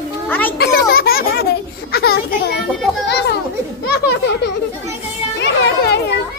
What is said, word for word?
Aray ko! Kailangan ito.